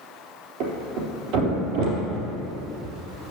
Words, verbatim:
(no speech)